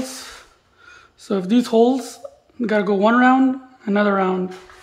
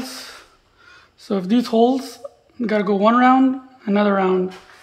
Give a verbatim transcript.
So if these holes, you gotta go one round, another round.